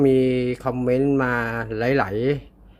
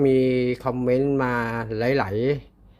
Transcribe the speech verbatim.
มีคอมเมนต์มาหลาย